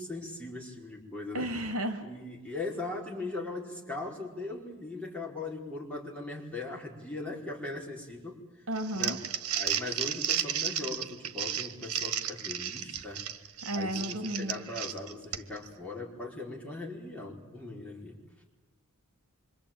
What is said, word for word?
sensível esse tipo de coisa, né? E, e é exato, eu me jogava descalço, Deus me livre, aquela bola de couro batendo na minha perna, ardia, né? Porque a perna é sensível. Uhum. Aí, mas hoje o pessoal ainda joga futebol, tem um pessoal que tá feliz, né? É, aí se você chegar atrasado, você ficar fora, é praticamente uma religião por mim aqui.